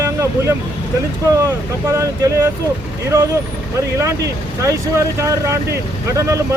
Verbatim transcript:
మూల్యం చెల్లించుకో తప్పదని తెలియజేస్తూ ఈరోజు మరి ఇలాంటి సాయి శివారి లాంటి ఘటనలు